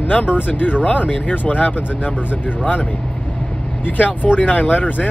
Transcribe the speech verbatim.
Numbers and Deuteronomy, and here's what happens in Numbers and Deuteronomy. You count forty-nine letters in,